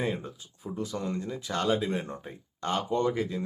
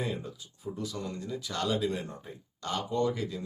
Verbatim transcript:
ఉండొచ్చు. ఫుడ్‌కి సంబంధించినవి చాలా డిమాండ్ ఉంటాయి. ఆ కోవకే చెందిన